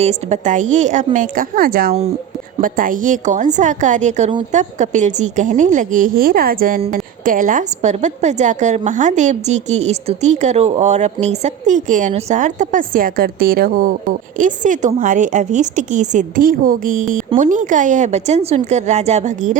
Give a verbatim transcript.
Test बताइए अब मैं कहाँ जाऊँ, बताइए कौन सा कार्य करूँ। तब कपिल जी कहने लगे, हे राजन, कैलाश पर्वत पर जाकर महादेव जी की स्तुति करो और अपनी शक्ति के अनुसार तपस्या करते रहो, इससे तुम्हारे अभीष्ट की सिद्धि होगी। मुनि का यह वचन सुनकर राजा भगीरथ